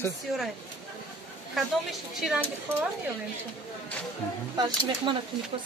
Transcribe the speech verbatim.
Siore, cadê o mexilhão de fora, eu lembro. Para os meus manos que me